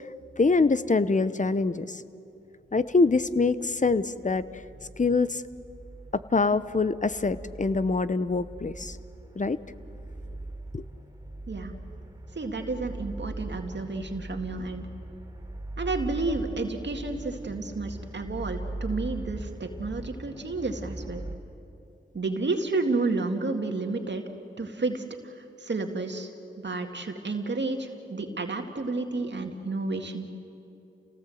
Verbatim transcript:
They understand real challenges. I think this makes sense that skills a powerful asset in the modern workplace, right? Yeah. See, that is an important observation from your end. And I believe education systems must evolve to meet these technological changes as well. Degrees should no longer be limited to fixed syllabus but should encourage the adaptability and innovation.